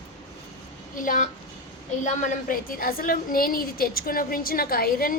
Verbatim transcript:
ఇలా ఇలా మనం ప్రతి అసలు నేను ఇది తెచ్చుకున్నప్పటి నుంచి నాకు ఐరన్